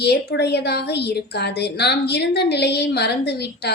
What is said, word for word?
ஏற்புடையதாக இருக்காது. நாம் இருந்த நிலையை மறந்துவிட்டால்